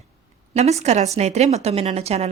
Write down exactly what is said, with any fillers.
ನಮಸ್ಕಾರ ಸ್ನೇಹಿತರೆ, ಮತ್ತೊಮ್ಮೆ ನನ್ನ ಚಾನಲ್